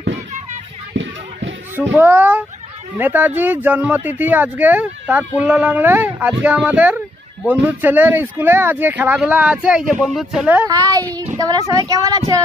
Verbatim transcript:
শুভ নেতাজির জন্মতিথি আজকে, তার পূর্ণলগ্নে আজকে আমাদের বন্ধুর ছেলের স্কুলে আজকে খেলাধুলা আছে। এই যে বন্ধুর ছেলে। হাই, তোমরা সবাই কেমন আছো?